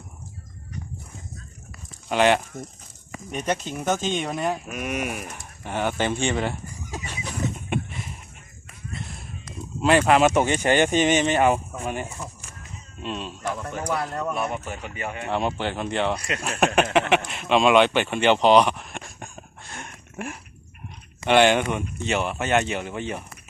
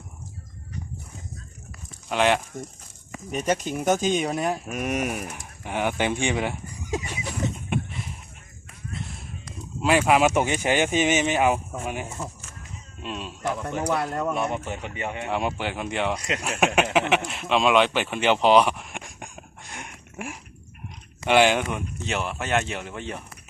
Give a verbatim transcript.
อะไรอ่ะเดี๋ยวจะขิงเจ้าที่วันนี้อืมเอาเต็มที่ไปเลย ไม่พามาตกเฉยๆเจ้าที่ไม่ไม่เอาวันนี้อืมรอมาเปิดรอมาเปิดคนเดียวใช่ไหมเรามาเปิดคนเดียว เรามาลอยเปิดคนเดียวพอ อะไรนะทุนเหยี่ยวอ่ะพญาเหยี่ยวหรือว่าเหยี่ยว